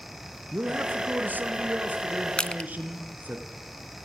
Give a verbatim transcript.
You'll have to go to somebody else for the information.